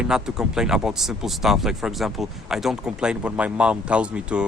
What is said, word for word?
not to complain about simple stuff. Like, for example, I don't complain when my mom tells me to